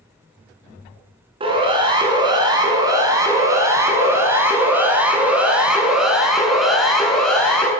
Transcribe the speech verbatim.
(no speech)